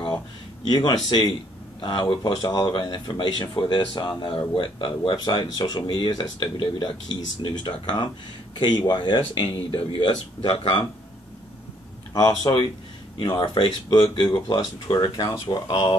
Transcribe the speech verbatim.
You're going to see, uh, we'll post all of our information for this on our web, uh, website and social medias. That's w w w dot keys news dot com, K E Y S N E W S dot com. Also, you know, our Facebook, Google Plus, and Twitter accounts were all